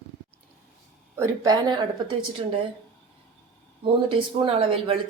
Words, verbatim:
ഒരു പാൻ അടുപ്പത്ത് വെച്ചിട്ടുണ്ട്. മൂന്ന് ടീസ്പൂൺ അളവിൽ വെളി